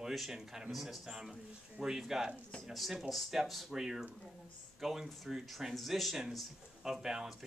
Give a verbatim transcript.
evolution kind of a system where you've got you know simple steps where you're going through transitions of balance